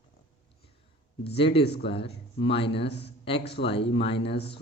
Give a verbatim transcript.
z square minus xy minus